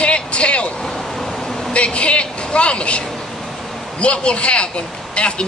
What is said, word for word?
can't tell you, they can't promise you what will happen after